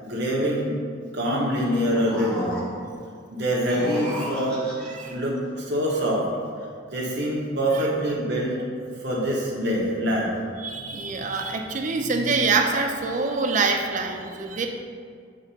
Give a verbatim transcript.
craving calm linear rhythm. Their heavy frocks look so soft. They seem perfectly built for this la- land. Yeah, actually, Sanjay, yaks are so lifeline. So they